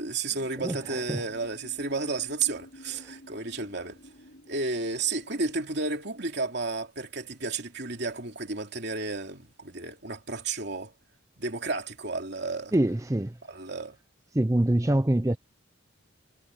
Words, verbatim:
si sono ribaltate, si è ribaltata la situazione, come dice il meme. E sì, quindi il tempo della Repubblica, ma perché ti piace di più l'idea comunque di mantenere, eh, come dire, un approccio democratico al, Sì, sì, al... sì, appunto, diciamo che mi piace.